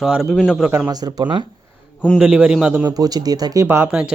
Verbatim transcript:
আর বিভিন্ন প্রকার মাছের পোনা হোম ডেলিভারির মাধ্যমে পৌঁছে দিয়ে থাকি বা আপনার